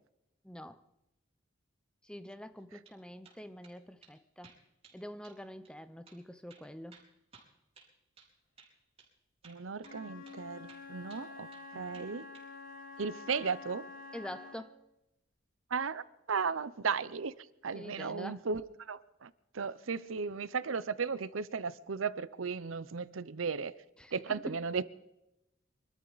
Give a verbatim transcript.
No, si rigenera completamente in maniera perfetta ed è un organo interno, ti dico solo quello. Un organo interno, ok. Il fegato? Esatto. Ah, dai, almeno un punto l'ho fatto. Sì, sì, mi sa che lo sapevo che questa è la scusa per cui non smetto di bere. E tanto mi hanno detto